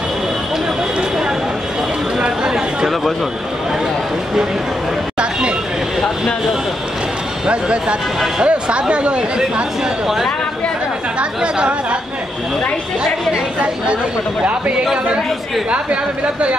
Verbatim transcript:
चलो बस हो गया। साथ में साथ में आ जाओ सर। बस बस साथ में। अरे साथ में आ जाओ। साथ में आ जाओ। साथ में आ जाओ। राइट से चढ़िए, राइट साइड। यहाँ पे ये क्या यहाँ पे यहाँ पे मिला।